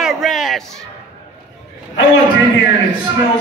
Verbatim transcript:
Arrest! I walked in here and it smells